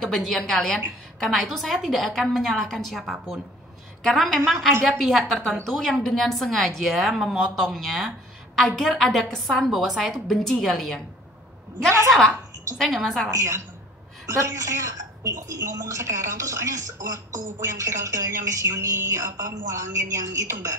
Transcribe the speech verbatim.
kebencian kalian. Karena itu saya tidak akan menyalahkan siapapun. Karena memang ada pihak tertentu yang dengan sengaja memotongnya agar ada kesan bahwa saya itu benci kalian. Nggak masalah, saya nggak masalah. Iya. Makanya saya ngomong sekarang tuh soalnya waktu yang viral-viralnya Miss Yuni apa mualangin yang itu Mbak,